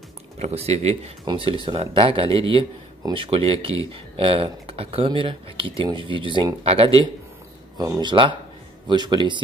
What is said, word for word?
Para você ver, vamos selecionar da galeria, vamos escolher aqui uh, a câmera, aqui tem os vídeos em H D, vamos lá, vou escolher esse